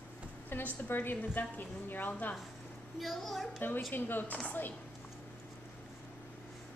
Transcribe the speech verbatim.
Finish the birdie and the ducky, and then you're all done. No more. Then we can go to sleep.